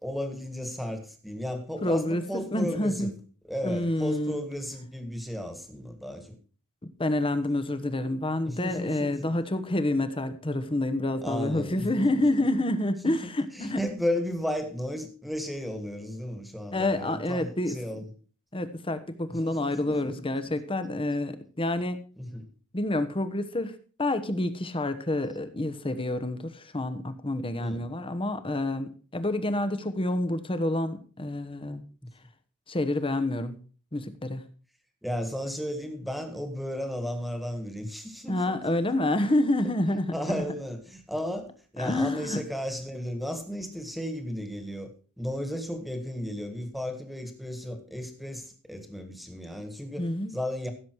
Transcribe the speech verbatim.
olabildiğince sert diyeyim. Yani po- aslında Progresif post metal. progresif. Evet, post Hmm. progresif gibi bir şey aslında daha çok. Ben elendim, özür dilerim. Ben de e, daha çok heavy metal tarafındayım, biraz daha böyle hafif. Anladım. Hep böyle bir white noise ve şey oluyoruz değil mi şu anda? Evet, a- Böyle evet tam şey biz oldu. evet bir sertlik bakımından ayrılıyoruz gerçekten. E, yani bilmiyorum, progresif belki bir iki şarkıyı seviyorumdur. Şu an aklıma bile gelmiyorlar ama e, ya böyle genelde çok yoğun brutal olan e, şeyleri beğenmiyorum, müzikleri. Yani sana söyleyeyim, ben o böğren adamlardan biriyim. Ha, öyle mi? Aynen. Ama yani anlayışla karşılayabilirim. Aslında işte şey gibi de geliyor. Noise'a çok yakın geliyor. Bir farklı bir ekspresyon, ekspres etme biçimi yani. Hı Çünkü hı. zaten